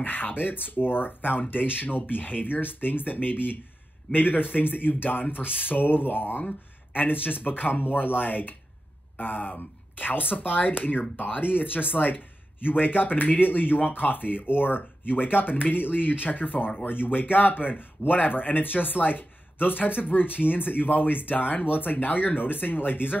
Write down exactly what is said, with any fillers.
habits or foundational behaviors, things that maybe, maybe they're things that you've done for so long and it's just become more like um, calcified in your body. It's just like you wake up and immediately you want coffee, or you wake up and immediately you check your phone, or you wake up and whatever. And it's just like those types of routines that you've always done. Well, it's like now you're noticing like these are